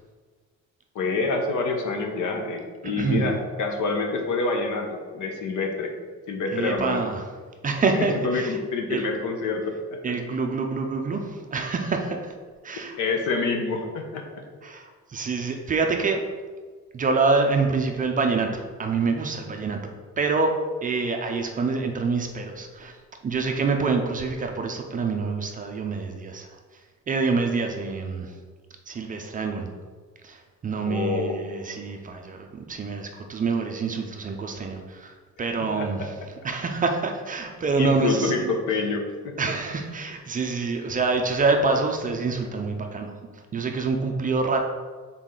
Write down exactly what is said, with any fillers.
Fue hace varios años ya, eh, y mira, casualmente fue de vallenato, de Silvestre, Silvestre Epa. Dangond. Ese fue mi, mi El, primer concierto. el glu glu glu glu glu. Ese mismo. Sí, sí. Fíjate que yo la, en un principio el vallenato, a mí me gusta el vallenato, pero eh, ahí es cuando entran mis peros. Yo sé que me pueden crucificar por esto, pero a mí no me gusta Diomedes Díaz. Eh, Diomedes Díaz, eh, Silvestre Dangond. No Oh, me... Sí, pa, yo sí merezco tus mejores insultos en costeño, pero... pero no, insultos en pues... costeño. Sí, sí, sí, o sea, dicho sea de paso, ustedes se insultan muy bacano. Yo sé que es un cumplido rap